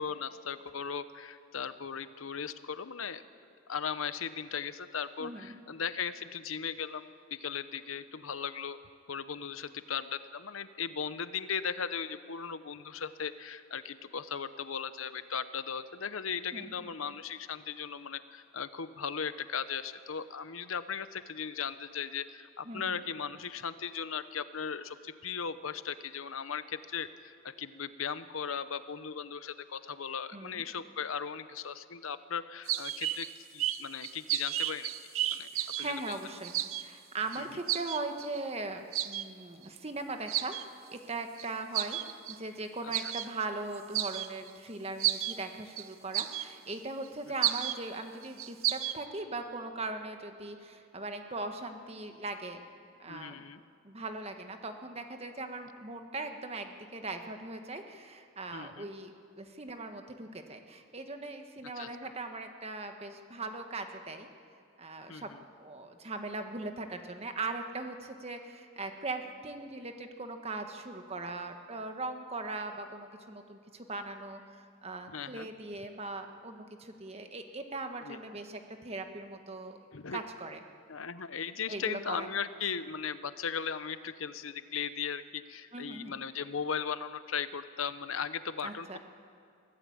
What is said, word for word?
নাস্তা করো, তারপর একটু রেস্ট করো। মানে আরাম-আয়েশেই দিনটা গেছে। তারপর হুম, হুম। দেখা গেছে একটু জিমে গেলাম বিকালের দিকে। একটু ভাল লাগলো। পরে বন্ধুদের সাথে একটু আড্ডা দিলাম। মানে এই বন্ধের দিনটাই দেখা যায় ওই যে পুরনো বন্ধুর সাথে আরকি একটু কথাবার্তা বলা যায় বা একটু আড্ডা দেওয়া যায়। দেখা যায় এটা হুম, কিন্তু হুম। আমার মানসিক শান্তির জন্য মানে আ খুব ভালোই একটা কাজে আসে। তো আমি যদি আপনার কাছে একটা জিনিস জানতে চাই যে হুম, আপনার হুম। আরকি মানসিক শান্তির জন্য আরকি আপনার সবচেয়ে প্রিয় অভ্যাসটা কি? যেমন আমার ক্ষেত্রে আরকি বে ব্যায়াম করা বা বন্ধু-বান্ধবের সাথে কথা বলা হুম। মানে এইসব আরো অনেক কিছু আছে। কিন্তু আপনার আ ক্ষেত্রে কি মানে কি, কি জানতে পারি নাকি? মানে আপনি হ্যাঁ, যদি হ্যাঁ, বলতেন। অবশ্যই। আমার হুম, হুম। ক্ষেত্রে হয় যে উম সিনেমা দেখা। এটা একটা হয় যে, যেকোনো আচ্ছা, একটা আচ্ছা। ভালো ধরনের থ্রিলার মুভি দেখা শুরু করা। এইটা হচ্ছে হুম, যে হুম। আমার যে আমি যদি ডিস্টার্ব থাকি বা কোনো কারণে যদি আ মানে একটু অশান্তি লাগে, আ হুম, হুম, হুম। ভালো লাগে না, তখন দেখা যায় যে আমার মনটা একদম একদিকে ডাইভার্ট হয়ে যায়। আ হুম, হুম। ওই সিনেমার মধ্যে ঢুকে যায়। এইজন্য এই সিনেমা আচ্ছা, আচ্ছা। দেখাটা আমার একটা বেশ ভালো কাজে দেয়। আ হুম, সব হুম। ও ঝামেলা ভুলে থাকার জন্যে। আরেকটা হচ্ছে যে অ্যা ক্রাফটিং রিলেটেড কোনো কাজ শুরু করা, আ রং করা বা কোনো কিছু নতুন কিছু বানানো, আ হ্যাঁ, ক্লে হ্যাঁ। দিয়ে বা অন্য কিছু দিয়ে। এ এটা আমার হুম, জন্য হুম। বেশ একটা থেরাপির মতো কাজ করে। হ্যাঁ, হ্যাঁ। এই জিনিসটা এগুলো কিন্তু করে। আমিও আরকি মানে বাচ্চাকালে আমি একটু খেলছি যে ক্লে দিয়ে আরকি হুম, এই হুম, হুম। মানে ওই যে মোবাইল বানানোর ট্রাই করতাম। মানে আগে তো বাটন আচ্ছা।